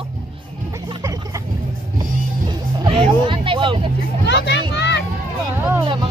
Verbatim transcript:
Wow.